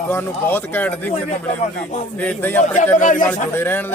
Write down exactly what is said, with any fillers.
ਤੁਹਾਨੂੰ ਬਹੁਤ ਘੈਂਟ ਦੇਖਣ ਨੂੰ ਮਿਲੇਗੀ ਤੇ ਇਦਾਂ ਹੀ ਆਪਣੇ ਚੈਨਲ ਦੇ ਨਾਲ ਜੁੜੇ ਰਹਿਣ।